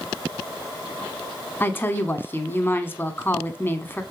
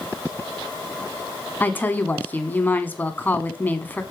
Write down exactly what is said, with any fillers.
I tell you what, Hugh, you might as well call with me the